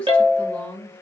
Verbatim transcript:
took the long